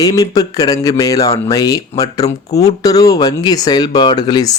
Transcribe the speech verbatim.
சேமிப்பு கிடங்கு மேலாண்மை மற்றும் கூட்டுறவு வங்கி செயல்பாடுகளில்